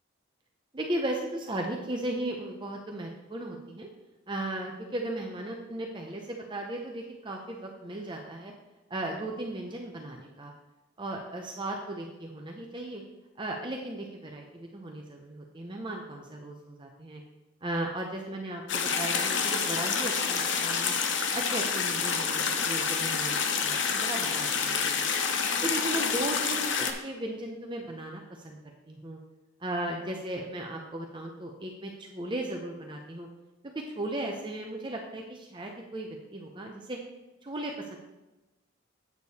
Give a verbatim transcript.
देखिए, वैसे तो सारी चीज़ें ही उम, बहुत महत्वपूर्ण होती हैं अ, क्योंकि अगर मेहमानों ने पहले से बता दिया तो देखिए काफ़ी वक़्त मिल जाता है अ, दो तीन व्यंजन बनाने का और अ, स्वाद तो देखिए होना ही चाहिए अ, लेकिन देखिए वैरायटी भी तो होनी ज़रूरी होती है, मेहमान कौन-सा रोज़-रोज़ आते हैं अ, और जैसे मैंने आपको बताया कि मुझे तो बड़ा ही अच्छा लगता है, अच्छे-अच्छे व्यंजन होते हैं देखिए जब मेहमान आते हैं, बड़ा मज़ा आता है मुझे। तो देखिए मैं दो तीन तरह के व्यंजन तो मैं बनाना पसंद करती हूँ। अ, जैसे मैं आपको बताऊँ तो एक मैं छोले ज़रूर बनाती हूँ, क्योंकि छोले ऐसे हैं मुझे लगता है कि शायद ही कोई व्यक्ति होगा जिसे छोले पसंद